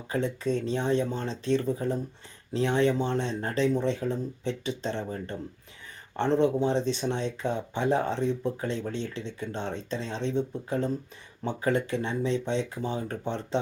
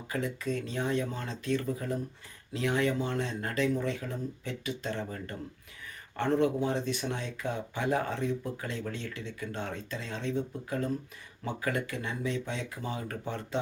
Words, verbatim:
மக்களுக்கு நியாயமான தீர்வுகளும் நியாயமான நடைமுறைகளும் பெற்றுத்தர வேண்டும். அனுரகுமார திசாநாயக்கா பல அறிவிப்புகளை வெளியிட்டிருக்கின்றார். இத்தனை அறிவிப்புகளும் மக்களுக்கு நன்மை பயக்குமா என்று பார்த்தால்